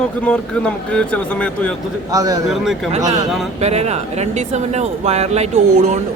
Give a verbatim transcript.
നോക്കുന്നവർക്ക് നമുക്ക് ചില സമയത്ത് ഉയർത്തി ഉയർന്നു നിൽക്കാം. പെരേര രണ്ട് ദിവസം മുന്നേ വൈറലായിട്ട് ഓടുകൊണ്ട്